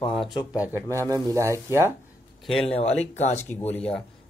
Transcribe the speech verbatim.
पांचों पैकेट में हमें मिला है क्या, खेलने वाली कांच की गोलियां।